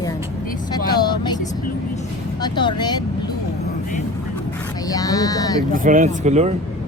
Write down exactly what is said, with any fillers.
Yan. This one, ito, may, this is bluish. Ito, red, blue. Red, blue. Ayan. Different color?